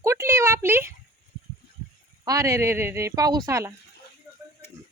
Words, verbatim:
कुठली आपली? अरे रे रे रे पाऊस आला.